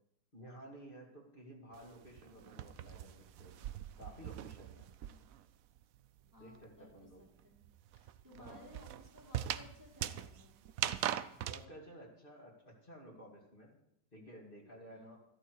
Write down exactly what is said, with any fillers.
यहाँ नहीं है तो किसी बाहर लोकेशन में अपन अप्लाई कर सकते हो। काफी लोकेशन है, हाँ देख सकते कर हैं तो अपन लोग। सकते हैं। तुम्हारे ऑफिस में वर्क कल्चर कैसा है? वर्क कल्चर अच्छा अच्छा अच्छा हम लोग का ऑफिस में। ठीक है, देखा जाए ना